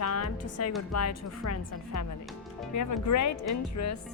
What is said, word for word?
Time to say goodbye to friends and family. We have a great interest